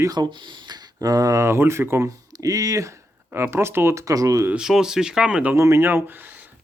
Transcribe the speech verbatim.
їхав е, гольфіком. І е, просто от кажу, що з свічками давно міняв.